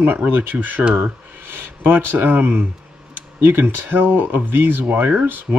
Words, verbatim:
I'm not really too sure. But um, you can tell of these wires,